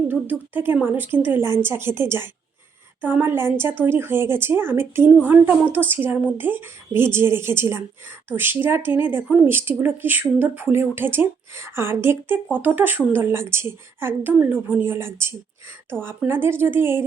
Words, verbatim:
দূর দূর থেকে মানুষ কিন্তু এই ল্যাংচা খেতে যায়। তো আমার ল্যাংচা তৈরি হয়ে গেছে। আমি তিন ঘন্টা মতো শিরার মধ্যে ভিজিয়ে রেখেছিলাম। তো শিরা টেনে দেখুন মিষ্টিগুলো কি সুন্দর ফুলে উঠেছে আর দেখতে কতটা সুন্দর লাগছে, একদম লোভনীয় লাগছে। তো আপনাদের যদি এই